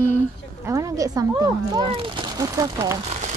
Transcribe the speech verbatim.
I want to get something here. It's okay.